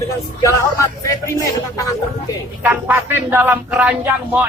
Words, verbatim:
Dengan segala hormat, saya terima dengan tangan terbuka. Ikan patin dalam keranjang mau